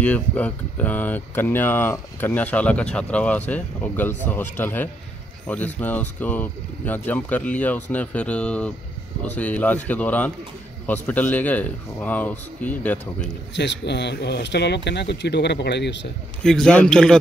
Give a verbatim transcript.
ये कन्या कन्याशाला का छात्रावास है और गर्ल्स हॉस्टल है, और जिसमें उसको यहाँ जंप कर लिया उसने, फिर उसे इलाज के दौरान हॉस्पिटल ले गए, वहाँ उसकी डेथ हो गई है। हॉस्टल वालों के ना कुछ चीट वगैरह पकड़ाई थी उससे, एग्जाम चल रहा